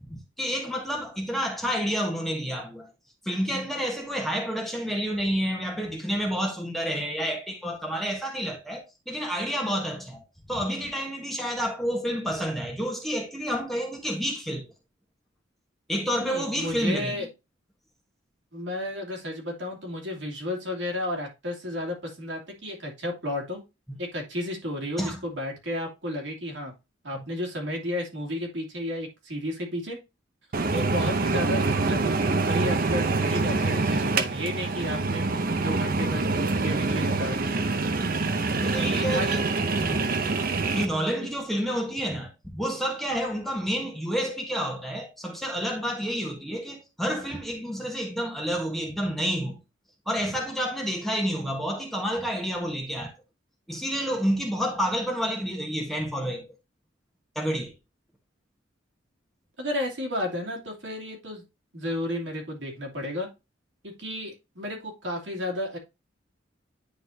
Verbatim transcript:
कि एक मतलब इतना अच्छा आइडिया उन्होंने लिया हुआ है। फिल्म के अंदर ऐसे कोई हाई प्रोडक्शन वैल्यू नहीं है या फिर दिखने में बहुत सुंदर है या एक्टिंग बहुत कमाल है, ऐसा नहीं लगता है, लेकिन आइडिया बहुत अच्छा है। तो अभी के टाइम में भी शायद आपको वो फिल्म पसंद आए, जो उसकी एक्चुअली हम कहेंगे कि वीक फिल्म है, एक तौर पे वो वीक फिल्म है। मैं अगर सच बताऊं तो मुझे विजुअल्स वगैरह और एक्टर्स से ज्यादा पसंद आता है कि एक अच्छा प्लॉट हो, एक अच्छी सी स्टोरी हो, जिसको बैठ के आपको लगे कि हाँ आपने जो समय दिया इस मूवी के पीछे या एक सीरीज के पीछे वो बहुत ज्यादा ये नहीं कि आपने दो घंटे नॉलन की जो फिल्में होती है ना, वो सब क्या है, उनका मेन यूएसपी क्या होता है, सबसे अलग बात यही होती है कि हर फिल्म एक दूसरे से एकदम अलग होगी, एकदम नई होगी, और ऐसा कुछ आपने देखा ही नहीं होगा। बहुत ही कमाल का आइडिया वो लेके आते हैं, इसीलिए लोग उनकी बहुत पागलपन वाली ये फैन फॉलोइंग तगड़ी। अगर ऐसी बात है ना तो फिर ये तो जरूरी मेरे को देखना पड़ेगा, क्योंकि मेरे को काफी ज्यादा